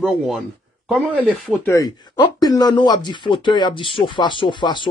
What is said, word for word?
Number one. Comment est les fauteuils? En pile nan nou ap di fauteuil, ap di sofa, sofa, sofa.